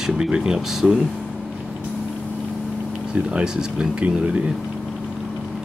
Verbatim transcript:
Should be waking up soon. See, the eyes is blinking already.